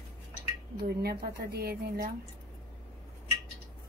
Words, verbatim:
ধনিয়া পাতা দিয়ে দিলাম,